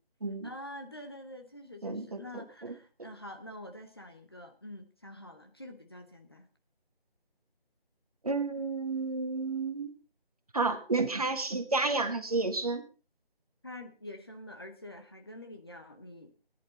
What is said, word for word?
嗯。啊，对对对，确实确实。对对那对对。那好，那我再想一个，嗯，想好了，这个比较简单。嗯，好，那它是家养还是野生？它野生的，而且还跟那个一样，你